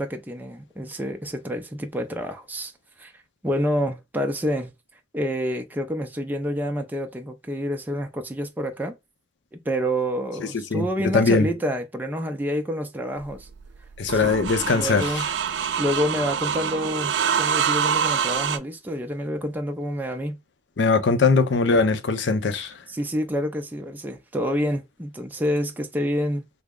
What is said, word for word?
que tienen ese, ese, tra- ese tipo de trabajos. Bueno, parce, eh, creo que me estoy yendo ya, Mateo. Tengo que ir a hacer unas cosillas por acá. Sí, Pero sí, sí, estuvo yo bien la también. charlita y ponernos al día ahí con los trabajos. Es hora de descansar. Luego, luego me va contando cómo le sigue yendo con el trabajo. Listo, yo también le voy contando cómo me va a mí. Me va contando cómo le va en el call center. Sí, sí, claro que sí, parce. Todo bien. Entonces, que esté bien.